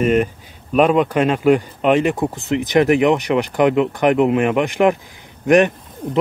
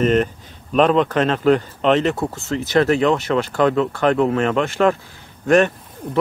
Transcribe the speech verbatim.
e, larva kaynaklı aile kokusu içeride yavaş yavaş kaybol kaybolmaya başlar ve